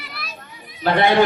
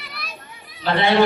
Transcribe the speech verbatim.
Mas